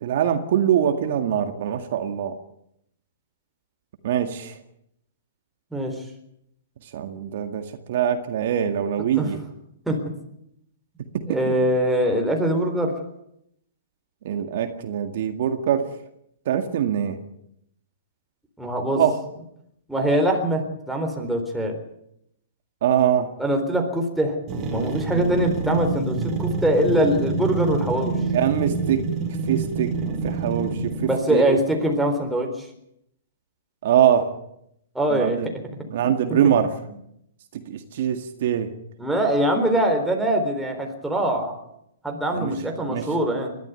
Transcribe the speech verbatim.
في العالم كله واكلها النهارده ما شاء الله. ماشي. ماشي. عشان ده, ده شكلها أكلة إيه لولوية. آه، الأكلة دي برجر. الأكلة دي برجر. تعرفت منين؟ ما هو بص، اه وهي لحمة بتتعمل سندوتشات. اه أنا قلت لك كفتة، ما هو مفيش حاجة تانية بتتعمل سندوتشات كفتة إلا ال- البرجر والحواوشي. يا عم ستيك، في ستيك في حواوشي في بس يعني فطير. ستيك بتعمل سندوتش. اه اه من عند يعني. من عند بريمر. ستيك تشيز ستيك. ما يا عم ده ده نادر يعني اختراع، حد عامله، مش مش أكلة مش مشهورة يعني.